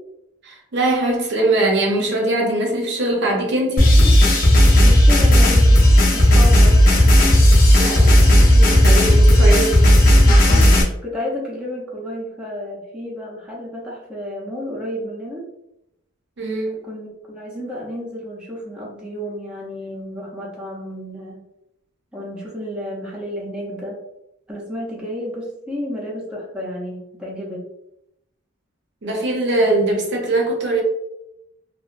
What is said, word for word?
لا يا حبيبتي تسلمي، يعني مش راضيه عادي الناس اللي في الشغل تعديك انتي. الشغل مش أصحاب بس. لا لا بصي حبيبتي انتي كويسه. كنت عايزة أكلمك والله، ففي بقى محل فتح في مول قريب مننا. امم. كن كنا عايزين بقى ننزل ونشوف نقضي يوم، يعني نروح مطعم ون- ونشوف المحل اللي هناك ده. أنا سمعت جاي، بصي ملابس تحفة يعني هتعجبك. ده في ال- الدبستات اللي انا كنت